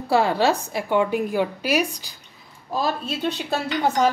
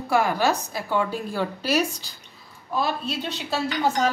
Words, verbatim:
का रस according your test. और ये जो शिकंजी मसाला